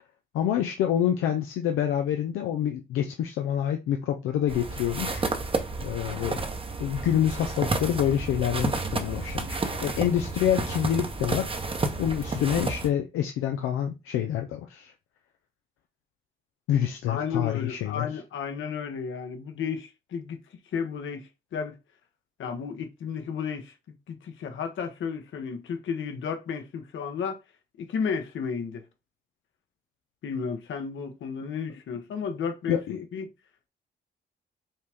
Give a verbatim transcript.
Ama, işte, onun kendisi de beraberinde o mi geçmiş zamana ait mikropları da getiriyormuş. Eee, günümüz hastalıkları böyle şeylerden çıkmaya başlamış. E, endüstriyel kirlilik de var. Onun üstüne, işte, eskiden kalan şeyler de var. Virüsler, Aynen tarihi öyle. Aynen şeyler. aynen öyle yani. Bu değişiklik gittikçe bu değişiklikler ya, bu iklimdeki bu değişiklik gittikçe hatta şöyle söyleyeyim, Türkiye'deki dört mevsim şu anda iki mevsime indi. Bilmiyorum sen bu konuda ne düşünüyorsun ama dört Ya, mevsim eee bir